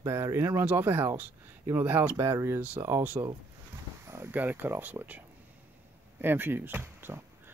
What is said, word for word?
battery, and it runs off a house, even though the house battery is also uh, got a cutoff switch and fused. So